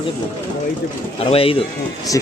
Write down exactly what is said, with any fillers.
అరవై ఐదు